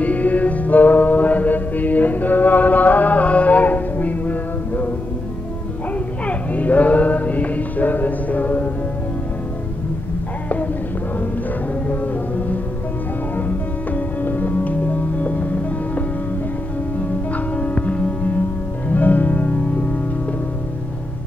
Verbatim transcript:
Tears flow, and at the end of our lives we will know we love each other so. Long time ago.